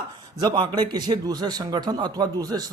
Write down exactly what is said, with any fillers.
जब आंकड़े किसी दूसरे संगठन अथवा दूसरे